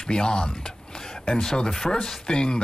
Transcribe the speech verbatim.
beyond. And so the first thing